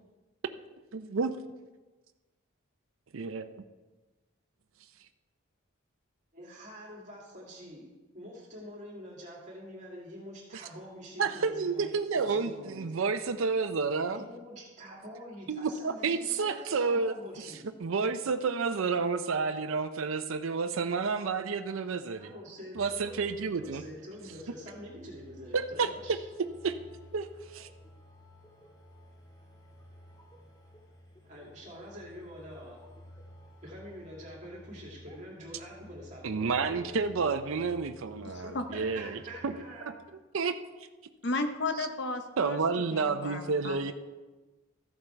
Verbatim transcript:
هر وقت حاجی مفت ما رو این میلاد جعفری میبره یه مش تبا میشیم تو بازی کنیم اون وایس تو بذارم مش تبایید اصلا وایس تو وایس تو بذارم واسه علیرام فرستادی واسه منم بعد یه دونه بذاری واسه پیگی بودیم اصلا نمیتونی بذاری شارع زنبی بالا میخوام این میلاد جعفری پوشش کنیم ببینم جرأت میکنه سلام من که بازی نمیکنم من کد پاسپورت شما لابی پلی